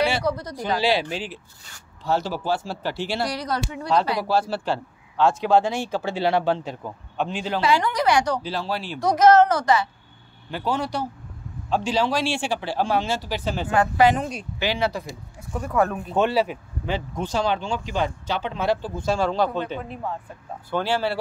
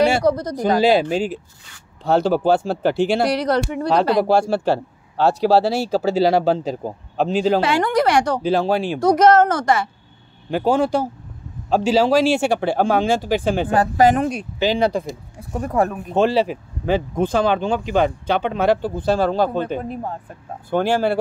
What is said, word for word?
को भी तो सुन ले, मेरी फालतू बकवास मत कर, ठीक है ना? तेरी गर्लफ्रेंड भी फालतू बकवास मत कर। आज के बाद है ना ये कपड़े दिलाना बंद तेरे को, अब नहीं दिलाऊंगा। पहनूंगी मैं तो, दिलाऊंगा नहीं। तू कौन होता है? मैं कौन होता हूँ? अब दिलाऊंगा ही नहीं ऐसे कपड़े। अब मांगना तो पैसे में से पहनूंगी, पहनना तो फिर इसको भी खोलूंगी। खोल ले फिर, मैं गुस्सा मार दूंगा अब की बार, चापट मारे अब तो गुस्सा मारूंगा। खोलते नहीं मार सकता सोनिया, मैंने